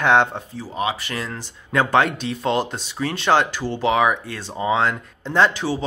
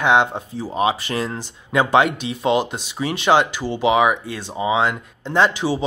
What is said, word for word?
have a few options. Now by default, the screenshot toolbar is on, and that toolbar